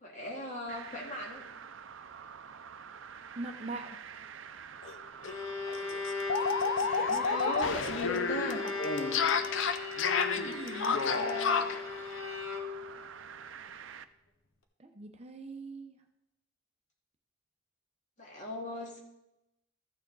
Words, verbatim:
Khỏe, ờ, khỏe mạnh. Nặng bạo. Ồ, nhiều ta. God damn it, you motherfucker. Đoạn gì đây? Bạo